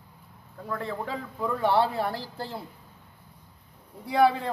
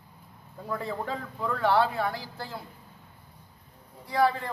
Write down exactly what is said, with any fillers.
தங்களுடைய உடல் பொருள் ஆவி அனைத்தையும் இந்தியாவிலே